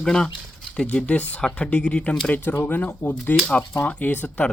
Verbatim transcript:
ਲੱਗਣਾ ਤੇ ਜਿੱਦੇ ਸੱਠ ਡਿਗਰੀ ਟੈਂਪਰੇਚਰ ਹੋ ਗਿਆ ਨਾ, ਉਹਦੇ ਆਪਾਂ ਇਸ ਧਰਤੀ